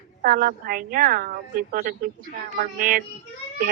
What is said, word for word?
তালা ভাইঙা ভিতরে ঢুইকা আমার মেয়ের